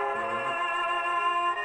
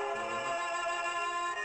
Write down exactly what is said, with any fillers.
(no speech)